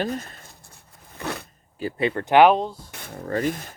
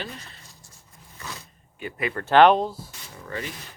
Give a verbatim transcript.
Get paper towels already.